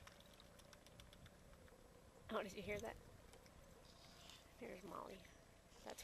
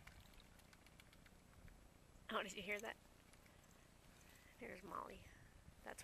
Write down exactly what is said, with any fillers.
Oh, did you hear that? Here's Molly. That's